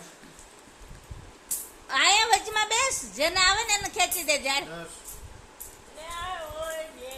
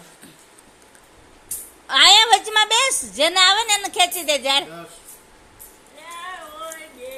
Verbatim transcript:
આયા વચમાં બેસ, જેને આવે ને એને ખેંચી દે યાર.